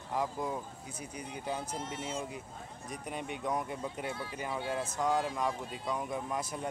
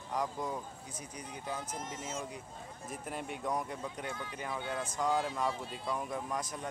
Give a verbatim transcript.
आपको किसी चीज़ की टेंशन भी नहीं होगी। जितने भी गांव के बकरे बकरियां वगैरह सारे मैं आपको दिखाऊंगा माशाल्लाह।